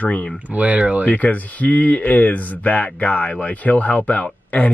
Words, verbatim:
dream. Literally. Because he is that guy. Like, he'll help out